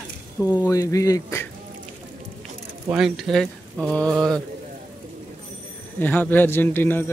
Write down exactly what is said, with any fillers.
तो ये भी एक पॉइंट है और यहाँ पे अर्जेंटीना का